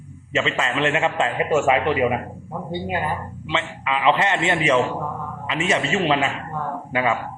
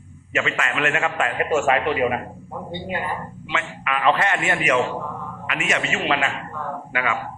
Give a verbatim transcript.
อย่าไปแตะมันเลยนะครับแตะแค่ตัวซ้ายตัวเดียวนะต้องทิ้งไงนะไม่เอาแค่อันนี้อันเดียวอันนี้อย่าไปยุ่งมันนะนะครับ